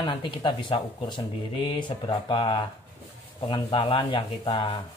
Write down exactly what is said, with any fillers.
Nanti kita bisa ukur sendiri seberapa pengentalan yang kita